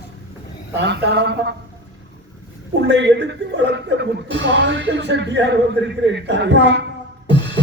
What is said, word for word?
தாத்தாமா உன்னை எடுத்து வளர்த்த முத்துமாணிக்கம் செட்டியார் வந்திருக்கிறேன்.